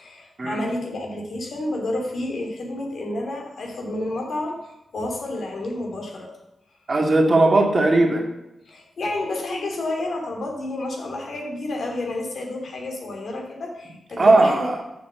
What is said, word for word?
عمل لي كده application باجرّب فيه خدمة إن أنا آخُد من المطعم وأوصّل للعميل مباشرةً. آه، زي طلبات تقريبًا. يعني بس حاجة صغيّرة، طلبات دي ما شاء الله حاجة كبيرة أوي، أنا لسه يا دوب حاجة صغيّرة كده، تجربة حلوة. آه.